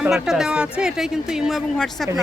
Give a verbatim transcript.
নাম্বারটা দেওয়া আছে, এটাই কিন্তু ইমো এবং হোয়াটসঅ্যাপ।